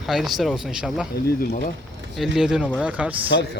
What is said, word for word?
Hayırlı işler olsun inşallah. elli yedi numara. elli yedi numara Kars. Sarka.